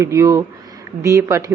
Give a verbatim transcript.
video দিয়ে পাঠিয়ে